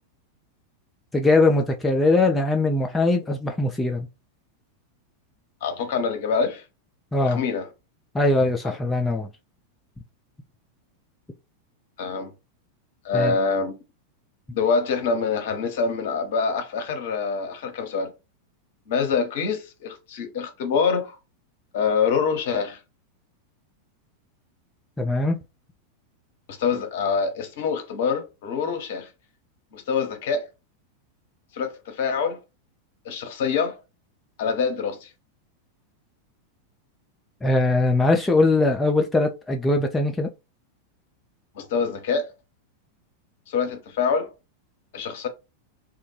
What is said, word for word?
استجابة متكررة لعامل محايد أصبح مثيرا. اتوقع ان الاجابه الف. اه. تخمينه. ايوه ايوه صح، الله ينور. تمام. آه. آم، دلوقتي احنا من هنسال من بقى في اخر آه، اخر كام سؤال. ماذا يقيس اخت- اختبار آه، رورو شاخ؟ تمام. مستوى الذ- آه، اسمه اختبار رورو شاخ. مستوى الذكاء، سرعه التفاعل، الشخصيه، الاداء الدراسي. آه معلش قول أول ثلاث أجوبة تاني كده. مستوى الذكاء، سرعه التفاعل، الشخصيه.